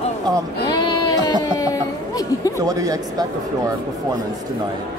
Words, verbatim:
Um, so what do you expect of your performance tonight?